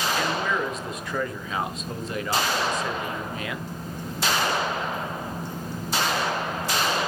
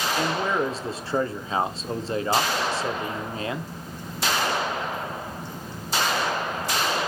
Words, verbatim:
And where is this treasure house, O Zadok? said the young man.